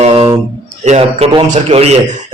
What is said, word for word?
Petrol pump सारखी अळी आहे.